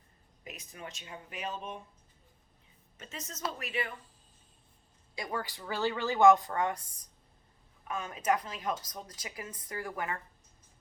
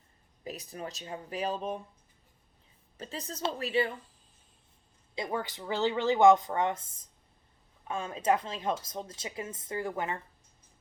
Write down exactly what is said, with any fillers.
based on what you have available. But this is what we do. It works really, really well for us. Um, it definitely helps hold the chickens through the winter.